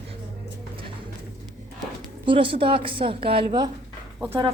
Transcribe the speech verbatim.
Burası daha kısa galiba. O taraf